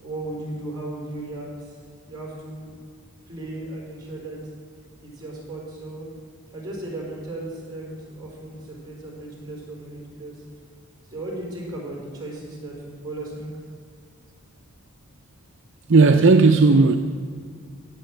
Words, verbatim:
Oh, did you have your yards, yards to play and ensure that it's your sport? So I just say that mental strength often separates average players from elite players. So what do you think about the choices that footballers make? Yeah, thank you so much.